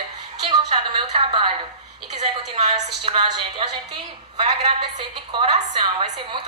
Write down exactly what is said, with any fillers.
Quem gostar do meu trabalho e quiser continuar assistindo a gente, a gente vai agradecer de coração. Vai ser muito